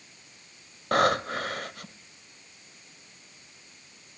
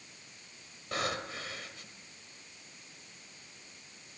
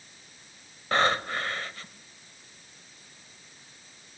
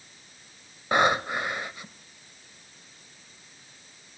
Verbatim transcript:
(no speech)